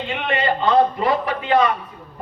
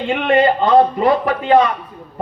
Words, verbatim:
ಇಲ್ಲಿ ಆ ದ್ರೌಪದಿಯ